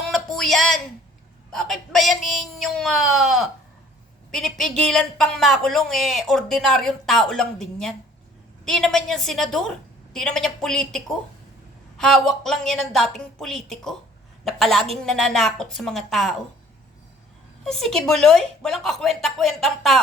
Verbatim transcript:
na po yan. Bakit ba yan inyong uh, pinipigilan pang makulong eh, ordinaryong tao lang din yan. Di naman yan senador, di naman yan politiko. Hawak lang yan ng dating politiko na palaging nananakot sa mga tao. Sige buloy, walang kakwenta-kwentang tao.